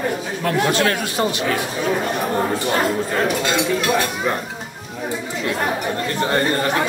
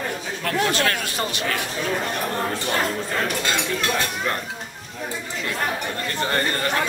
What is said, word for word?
Mam zaczynać już stolczki.